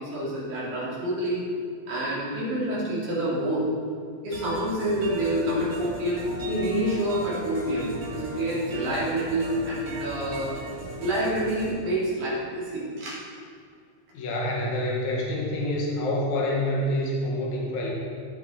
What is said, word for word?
services that run smoothly and people trust each other more. If someone says that they will come at four p m, they really show up at four p m. This creates reliability, and uh, reliability makes life easy. Yeah, another interesting thing is how foreign countries promote equality.